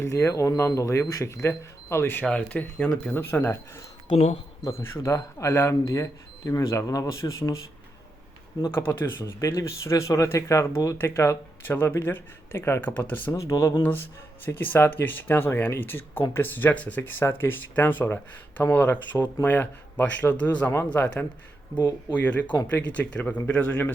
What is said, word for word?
diye ondan dolayı bu şekilde al işareti yanıp yanıp söner. Bunu bakın şurada alarm diye düğmemiz var. Buna basıyorsunuz. Bunu kapatıyorsunuz. Belli bir süre sonra tekrar bu tekrar çalabilir. Tekrar kapatırsınız. Dolabınız sekiz saat geçtikten sonra, yani içi komple sıcaksa sekiz saat geçtikten sonra tam olarak soğutmaya başladığı zaman zaten bu uyarı komple gidecektir. Bakın biraz önce